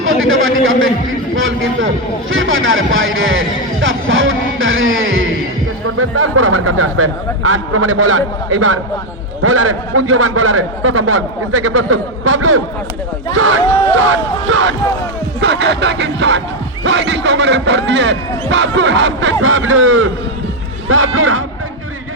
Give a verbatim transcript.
গোল কিন্তু সীমানার বাইরে, দ্য বাউন্ডারি করবেন, তারপর আমার কাছে আসবেন আক্রমণে বোলার। এবার বোলারের উদীয়মান বোলারের প্রথম বল, স্ট্রাইকে প্রস্তুত Bablu, shot shot shot সাকেট talking shot wide কভারের পর দিয়ে বাবলুর হাফ বাবলু বাবলুর হাফ